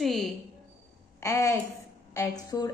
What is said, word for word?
three. Eggs. Eggs for